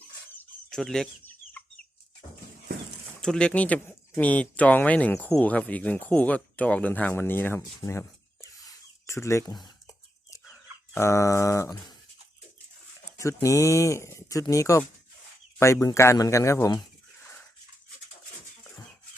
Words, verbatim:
ชุดเล็กชุดเล็กนี่จะมีจองไว้หนึ่งคู่ครับอีกหนึ่งคู่ก็จะออกเดินทางวันนี้นะครับนี่ครับชุดเล็กเอ่อชุดนี้ชุดนี้ก็ไปบึงกาฬเหมือนกันครับผม